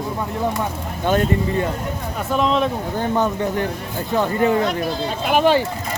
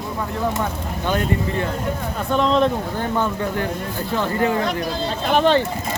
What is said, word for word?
আসসালামু আলাইকুম। মাছ বেঁচে একশো আশি টাকা। কালা ভাই